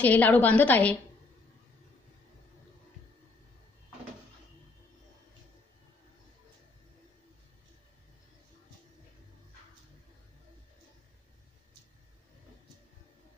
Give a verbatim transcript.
हे लाडू बांधत आहे।